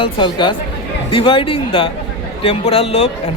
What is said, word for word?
circus dividing the temporal lobe and